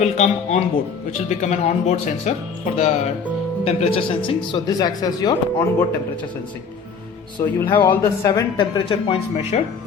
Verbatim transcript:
will come on board, which will become an on-board sensor for the temperature sensing. So this acts as your on-board temperature sensing. So you will have all the seven temperature points measured.